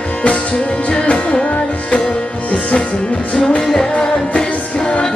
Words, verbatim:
The stranger heart says this isn't too